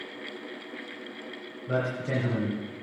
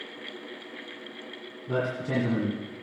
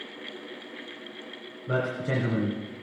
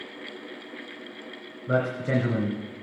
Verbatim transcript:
But, gentlemen,